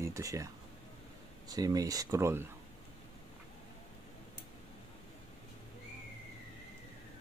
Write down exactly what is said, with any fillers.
Dito siya. Kasi may scroll.